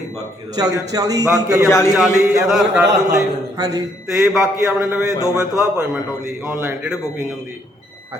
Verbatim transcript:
ਚਾਲੀ ਚਾਲੀ ਬਾਕੀ ਚਾਲੀ ਆਧਾਰ ਕਾਰਡ ਹੁੰਦੇ ਹਾਂਜੀ। ਤੇ ਬਾਕੀ ਆਪਣੇ ਲਵੇ ਦੋ ਵਜੇ ਤੋਂ ਬਾਅਦ ਅਪਾਇੰਟਮੈਂਟ ਆਉਂਦੀ ਆਨਲਾਈਨ ਜਿਹੜੇ ਬੁਕਿੰਗ ਹੁੰਦੀ।